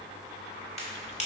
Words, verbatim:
(no speech)